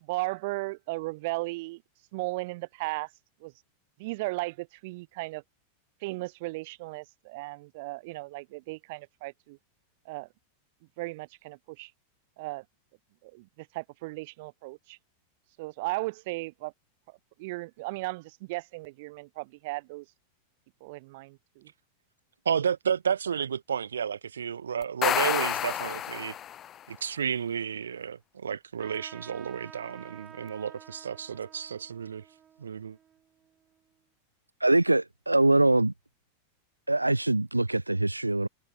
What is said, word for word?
Barber, uh, Ravelli, Smolin in the past was these are like the three kind of famous relationalists, and uh, you know, like they, they kind of try to uh, very much kind of push uh, this type of relational approach. So, so I would say, uh, you're, I mean, I'm just guessing that German probably had those people in mind too. Oh, that, that that's a really good point. Yeah, like if you Ra- Ravelli is definitely extremely uh, like relations all the way down in, in a lot of his stuff. So that's that's a really really good. I think a, a little. I should look at the history a little.